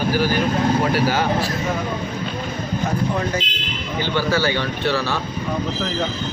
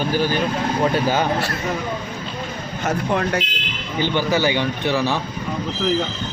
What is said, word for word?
ಒಂದಿರೋದು ಹೊಟ್ಟೆದಾ ಅದು ಹೊಂಟಾಯ್ತು ಇಲ್ಲಿ ಬರ್ತಲ್ಲ ಈಗ ಒಂಚೂರನು ಬರ್ತದೆ ಈಗ